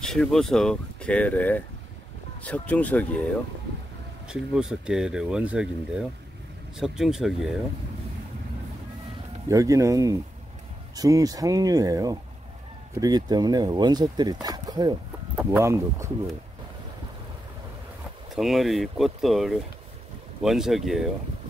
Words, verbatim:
칠보석 계열의 석중석이에요. 칠보석 계열의 원석인데요. 석중석이에요. 여기는 중상류예요. 그렇기 때문에 원석들이 다 커요. 무암도 크고. 덩어리 꽃돌 원석이에요.